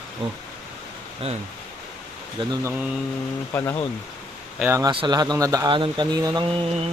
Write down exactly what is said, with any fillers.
Oh, ayan. Ganun ang panahon. Kaya nga sa lahat ng nadaanan kanina ng